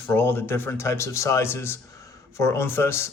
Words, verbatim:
for all the different types of sizes for unthas.